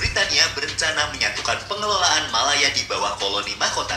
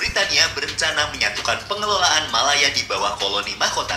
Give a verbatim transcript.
Britania berencana menyatukan pengelolaan Malaya di bawah koloni mahkota